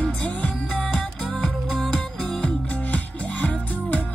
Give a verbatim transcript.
(no speech)